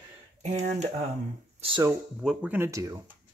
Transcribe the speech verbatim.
And um, so what we're going to do